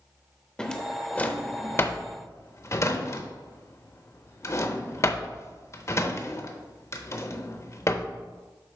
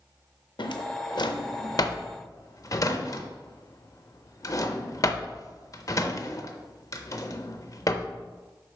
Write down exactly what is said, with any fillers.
(no speech)